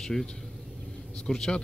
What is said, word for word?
З курчат